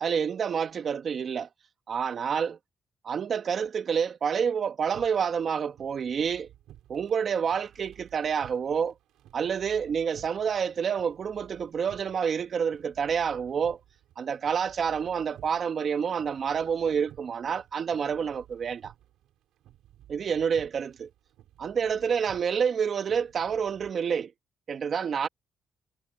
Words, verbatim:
அதுல எந்த மாற்று கருத்தும் இல்ல. ஆனால் அந்த கருத்துக்களே பழைய பழமைவாதமாக போய் உங்களுடைய வாழ்க்கைக்கு தடையாகவோ அல்லது நீங்க சமுதாயத்துல உங்க குடும்பத்துக்கு பிரயோஜனமாக இருக்கிறதற்கு தடையாகவோ அந்த கலாச்சாரமும் அந்த பாரம்பரியமும் அந்த மரபும் இருக்குமானால் அந்த மரபு நமக்கு வேண்டாம். இது என்னுடைய கருத்து. அந்த இடத்துல நாம் எல்லை மீறுவதிலே தவறு ஒன்றும் இல்லை என்றுதான் நான்